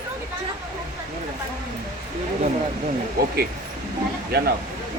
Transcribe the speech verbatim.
okay या ना